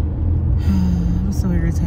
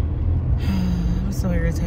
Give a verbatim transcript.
I'm so irritated.